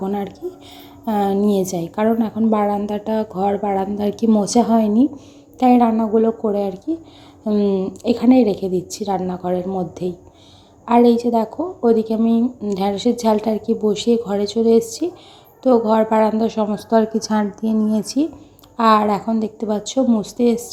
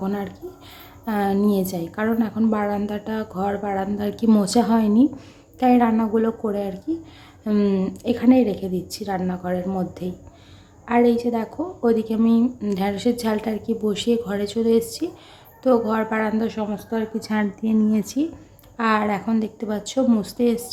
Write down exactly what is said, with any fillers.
এখন আর কি নিয়ে যাই, কারণ এখন বারান্দাটা ঘর বারান্দা আর কি মোছা হয়নি, তাই রান্নাগুলো করে আর কি এখানেই রেখে দিচ্ছি রান্নাঘরের মধ্যেই। আর এই যে দেখো ওইদিকে আমি ঢ্যাঁড়সের ঝালটা আর কি বসিয়ে ঘরে চলে এসেছি। তো ঘর বারান্দা সমস্ত আর কি ঝাঁট দিয়ে নিয়েছি, আর এখন দেখতে পাচ্ছ মুছতে এসেছি।